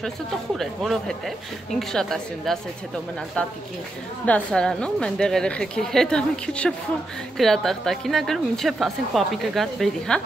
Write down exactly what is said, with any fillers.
Այսօր խուր էր, որովհետև ինքը շատ ասյուն դասեց, հետո մնան տատիկի դասարանում, այնտեղ երեխեքի հետ մի քիչ շփվում գրատախտակին ա գրում, մինչև ասենք պապիկը գաց բերի, հա։